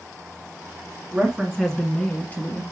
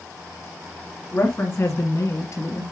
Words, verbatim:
Reference has been made to the